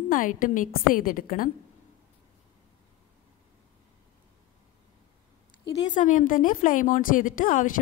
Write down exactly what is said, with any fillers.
നന്നായിട്ട് മിക്സ് ചെയ്തെടുക്കണം. ഇതേ സമയം തന്നെ ഫ്ലെയിം ഓൺ ചെയ്തിട്ട് ആവശ്യം